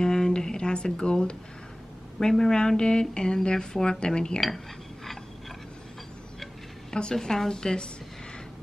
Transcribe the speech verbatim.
and it has a gold rim around it, and there are four of them in here. I also found this